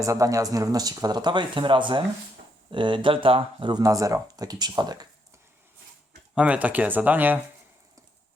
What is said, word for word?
zadania z nierówności kwadratowej, tym razem delta równa zero, taki przypadek. Mamy takie zadanie.